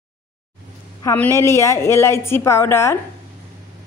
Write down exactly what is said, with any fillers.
हमने लिया इलायची पाउडर,